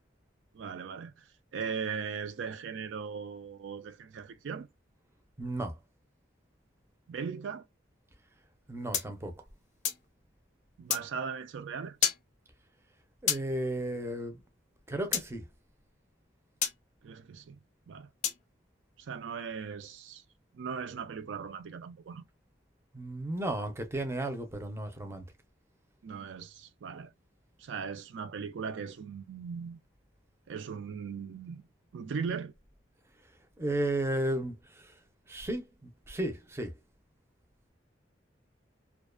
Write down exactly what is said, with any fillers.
Vale, vale. Eh, ¿Es de género de ciencia ficción? No, ¿Bélica? no, tampoco. ¿Basada en hechos reales? Eh, creo que sí. ¿Crees que sí? Vale. O sea, no es. No es una película romántica tampoco, ¿no? No, aunque tiene algo, pero no es romántica. No es. Vale. O sea, es una película que es un. Es un. Un thriller. Eh, sí, sí, sí.